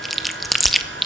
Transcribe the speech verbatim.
(no speech)